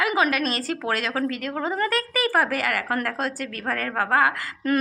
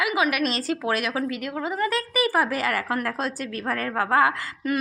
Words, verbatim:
আমি কোনটা নিয়েছি পরে যখন ভিডিও করবো তোমরা দেখতেই পাবে। আর এখন দেখো হচ্ছে বিভারের বাবা